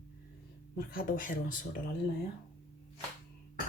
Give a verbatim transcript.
marka hadda wax yar waan soo dhalaalinayaa